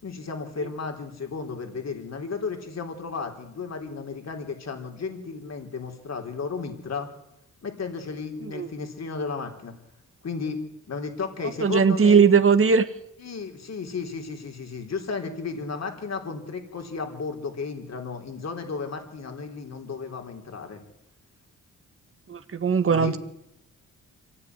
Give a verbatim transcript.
Noi ci siamo fermati un secondo per vedere il navigatore e ci siamo trovati due marine americani che ci hanno gentilmente mostrato il loro mitra mettendoceli nel finestrino della macchina. Quindi abbiamo detto ok, sono gentili, me... devo dire. Sì, sì, sì, sì, sì, sì, sì, sì. Giustamente ti vedi una macchina con tre così a bordo che entrano in zone dove Martina noi lì non dovevamo entrare. Perché comunque non...